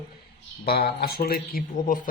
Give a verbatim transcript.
বা আসলে কি অবস্থা